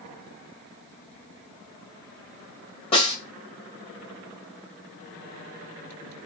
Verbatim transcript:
(no speech)